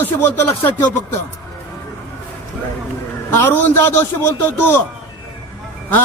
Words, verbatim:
जाधवशी बोलतो, लक्षात ठेव फक्त. अरुण जाधवशी बोलतो तू.